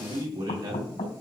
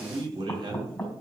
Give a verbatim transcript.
we wouldn't have